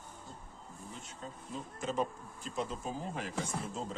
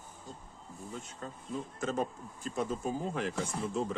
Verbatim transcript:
Булочка. Ну, треба, типа, допомога якась, ну добре.